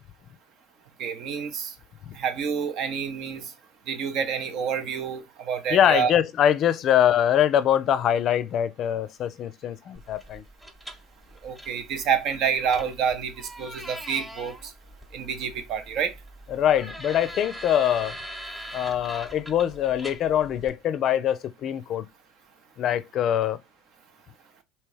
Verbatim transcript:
Okay, means have you any means did you get any overview about that? Yeah, I Yeah. just I just uh, read about the highlight that uh, such instance has happened. Okay, this happened like Rahul Gandhi discloses the fake votes in B J P party, right? Right, but I think uh, uh, it was uh, later on rejected by the Supreme Court. Like uh,